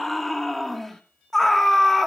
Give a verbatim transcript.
Ah!